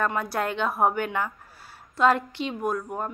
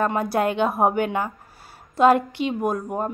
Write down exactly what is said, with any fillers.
আমার জায়গা হবে না। তো আর কি বলবো।